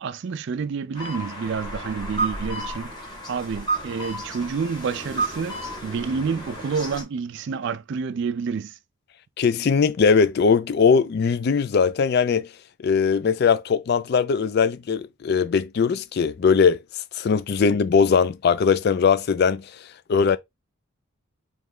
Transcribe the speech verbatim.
Aslında şöyle diyebilir miyiz biraz da hani veliler için? Abi e, çocuğun başarısı velinin okula olan ilgisini arttırıyor diyebiliriz. Kesinlikle evet, o o yüzde yüz zaten yani. E, mesela toplantılarda özellikle e, bekliyoruz ki böyle sınıf düzenini bozan, arkadaşlarını rahatsız eden öğren